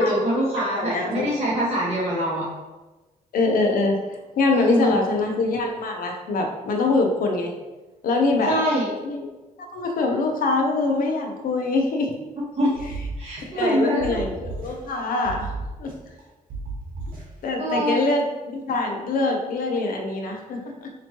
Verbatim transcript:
เออเพราะลูกค้าแบบไม่ได้ใช้ภาษาเดียวกับเราอะเออเออเอองานแบบนี้สำหรับฉันนะคือยากมากนะแบบมันต้องคุยกับคนไงแล้วนี่แบใช่บถ้าต้องไปคุยกับลูกค้าก็คือไม่อยากคุยเหนื่อยเหมือนกันแบบเหนื่อยคุยกับลูกค้าแต่เอแต่แกเลือกอวิชาเลือกเลือกเรียนอันนี้นะ